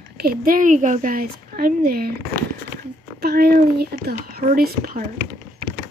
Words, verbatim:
Okay, there you go, guys. I'm there. I'm finally at the hardest part.